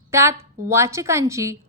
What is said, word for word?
त्यात वाचकांची